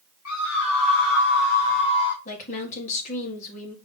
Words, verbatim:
Like mountain streams we